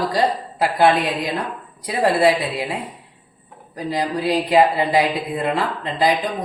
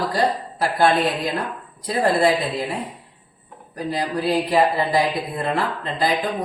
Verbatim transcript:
നമുക്ക് തക്കാളി അരിയണം, ഇച്ചിരി വലുതായിട്ട് അരിയണേ. പിന്നെ മുരിങ്ങയ്ക്ക രണ്ടായിട്ട് കീറണം, രണ്ടായിട്ടോ